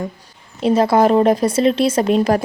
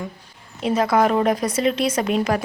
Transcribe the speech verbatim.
இந்த காரோட ஃபெசிலிட்டிஸ் அப்படின்னு பார்த்தீங்கன்னா